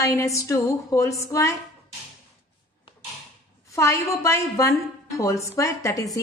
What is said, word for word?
minus two whole square, five by one whole square, that is